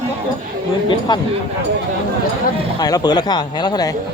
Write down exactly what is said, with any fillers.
หมื่นเจ็ดพันให้เราเปิดราคาให้เราเท่าไหร่